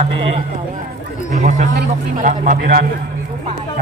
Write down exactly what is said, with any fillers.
Madiran